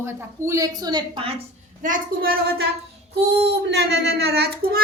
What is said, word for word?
હતા કુલ એકસો ને પાંચ રાજકુમારો હતા. ખૂબ નાના નાના રાજકુમાર